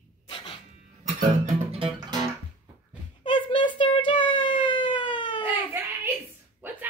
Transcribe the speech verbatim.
It's Mister Jack! Hey guys! What's